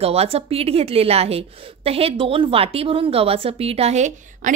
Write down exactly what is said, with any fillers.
गव्हाचं पीठ घेतलेलं आहे. तर हे दोन वाटी भरून गव्हाचं पीठ आहे आणि